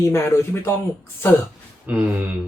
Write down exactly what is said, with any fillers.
มีมาโดยที่ไม่ต้องเสิร์ฟ